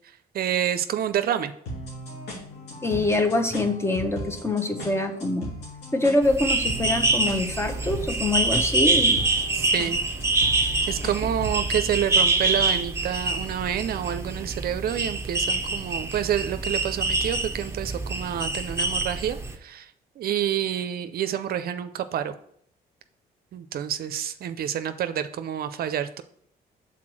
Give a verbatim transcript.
Eh, es como un derrame. Y algo así entiendo, que es como si fuera como, pues yo lo veo como si fueran como infartos o como algo así. Sí. Es como que se le rompe la venita, una vena o algo en el cerebro y empiezan como, pues el- lo que le pasó a mi tío fue que empezó como a tener una hemorragia y, y esa hemorragia nunca paró. Entonces empiezan a perder como a fallar todo.